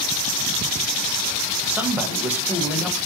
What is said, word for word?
Somebody was fooling up